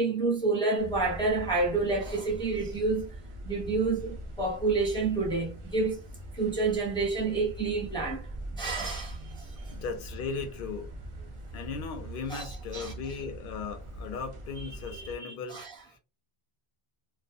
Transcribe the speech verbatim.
into solar, water, hydroelectricity reduce reduce population today, gives future generation a clean planet. That's really true. And you know, we must uh, be uh, adopting sustainable